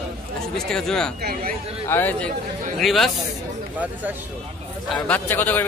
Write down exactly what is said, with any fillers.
একশো বিশ টাকা জোড়া। আর এই যে গ্রিবাস আর বাচ্চা কত করে?